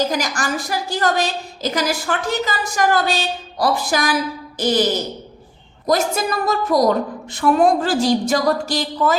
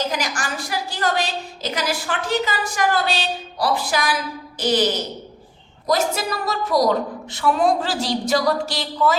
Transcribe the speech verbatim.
এখানে আনসার কি হবে? এখানে সঠিক আনসার হবে option A. Question number four, সমগ্র জীবজগৎকে কয়